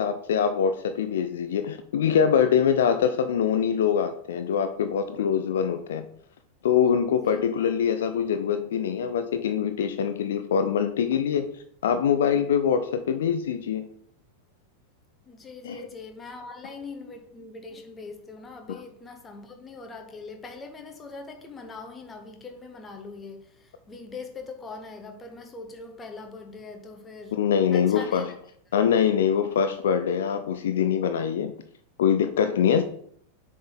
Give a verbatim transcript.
हिसाब से आप व्हाट्सएप ही भेज दीजिए, क्योंकि क्या है बर्थडे में ज़्यादातर सब नोन ही लोग आते हैं जो आपके बहुत क्लोज वन होते हैं। तो उनको पर्टिकुलरली ऐसा कोई ज़रूरत भी नहीं है, बस एक इनविटेशन के लिए फॉर्मेलिटी के लिए आप मोबाइल पे व्हाट्सएप पे भेज दीजिए। जी, जी, जी। मैं ऑनलाइन ही इनविट इनविटेशन भेजती हूँ ना, अभी इतना संभव नहीं हो रहा अकेले। पहले मैंने सोचा था कि मनाऊँ ही ना, वीकेंड में मना लूँ ये। वीकडेज़ पे तो कौन आएगा, पर मैं सोच रही हूँ पहला बर्थडे है तो फिर नहीं नहीं वो अच्छा नहीं फर्स्ट, लगेगा। हाँ नहीं नहीं वो फर्स्ट बर्थडे है, आप उसी दिन ही बनाइए, कोई दिक्कत नहीं है।